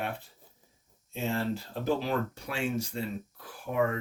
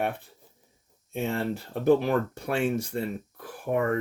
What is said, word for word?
And I built more planes than cars.